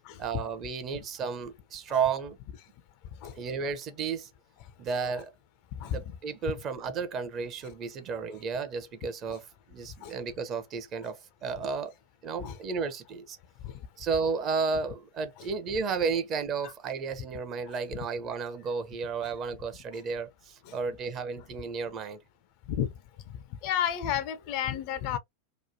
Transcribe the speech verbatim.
Uh, we need some strong universities that the people from other countries should visit our India just because of just and because of these kind of uh, uh, you know universities. So, uh, uh, do do you have any kind of ideas in your mind, like, you know, I want to go here or I want to go study there, or do you have anything in your mind? Yeah, I have a plan that